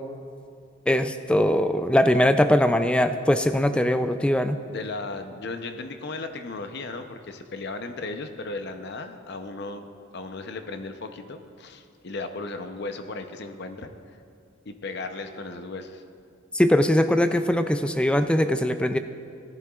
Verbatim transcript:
esto, la primera etapa de la humanidad, pues según la teoría evolutiva, ¿no? De la, yo, yo entendí como de la tecnología, ¿no? Porque se peleaban entre ellos, pero de la nada a uno, a uno se le prende el foquito y le da por usar un hueso por ahí que se encuentra y pegarles con esos huesos. Sí, pero sí se acuerda qué fue lo que sucedió antes de que se le prendiera.